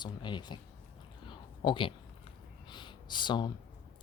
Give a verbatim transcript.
on anything. Okay, so